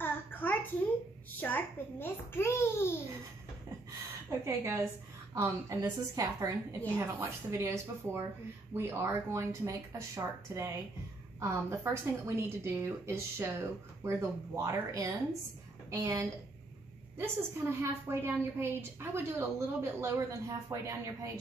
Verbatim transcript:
A cartoon shark with Miss Green. Okay, guys. Um, and this is Catherine. If yes. you haven't watched the videos before, mm-hmm. we are going to make a shark today. Um, the first thing that we need to do is show where the water ends. And this is kind of halfway down your page. I would do it a little bit lower than halfway down your page